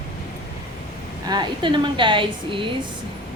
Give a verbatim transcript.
Uh, ito naman guys is